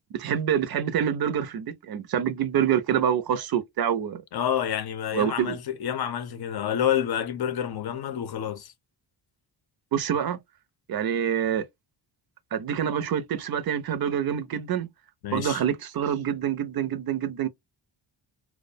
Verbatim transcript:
بتحب بتحب تعمل برجر في البيت؟ يعني ساعات بتجيب برجر كده بقى وخس وبتاع و... اه يعني ما- ياما وكده. عملت ياما عملت كده، اه اللي هو اللي بجيب برجر مجمد وخلاص. بص بقى، يعني اديك انا بقى شويه تيبس بقى تعمل فيها برجر جامد جدا. برضه ماشي. هخليك تستغرب جدا جدا جدا جدا.